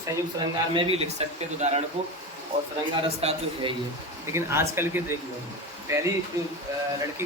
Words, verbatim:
संयुक्त श्रृंगार में भी लिख सकते हैं उदाहरण को, और श्रृंगार रस का तो है ही है। लेकिन आजकल के देख लो, पहली लड़की